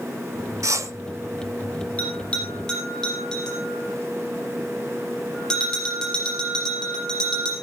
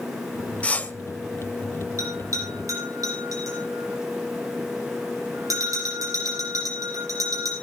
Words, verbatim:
(no speech)